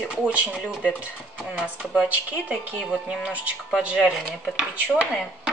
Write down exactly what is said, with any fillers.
Очень любят у нас кабачки, такие вот немножечко поджаренные, подпеченные.